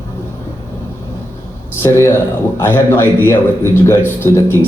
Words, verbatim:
Sir, uh, I have no idea with, with regards to the King's